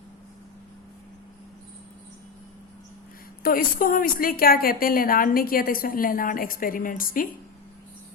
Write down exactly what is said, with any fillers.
तो इसको हम इसलिए क्या कहते हैं, लेनार्ड ने किया था, इसमें लेनार्ड एक्सपेरिमेंट्स भी